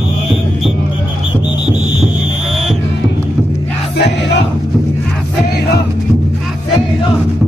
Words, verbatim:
I say it up, I say it up, I say it up.